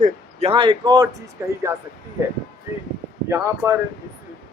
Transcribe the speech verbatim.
यहाँ एक और चीज़ कही जा सकती है कि यहाँ पर इस